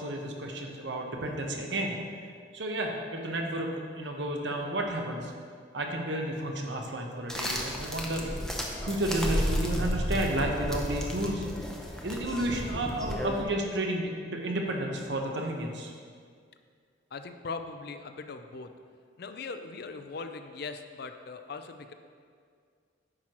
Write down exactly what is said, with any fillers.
solve this question through our dependency again. So yeah, if the network you know goes down, what happens? I can barely function offline for a day. I wonder future generations will even understand like you know these tools. Is it evolution or are we just trading independence for the convenience? I think probably a bit of both. Now we are we are evolving, yes, but uh, also bec-